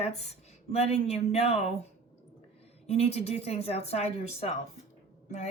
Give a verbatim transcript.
That's letting you know you need to do things outside yourself.